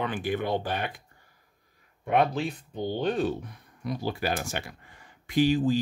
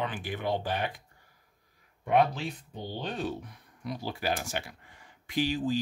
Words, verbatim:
and gave it all back. Broadleaf blue. We'll look at that in a second. Pee-wee